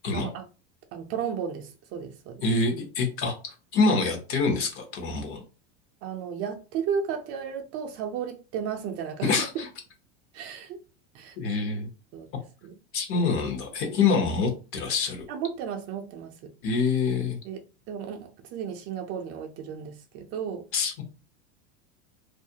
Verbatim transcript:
今。あ、あの、トロンボーンです。そうです、そうです。えーえ、あ、今もやってるんですか、トロンボーン。あの、やってるかって言われると、サボってますみたいな感じ。えー、そうであ、す。そうなんだ。え、今も持ってらっしゃあ、る？持ってます、持ってます。えー、で、でも、常にシンガポールに置いてるんですけど、そ